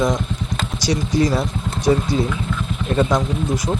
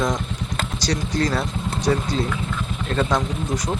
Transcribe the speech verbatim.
chain cleaner chain clean, এটার দাম কিন্তু দুশো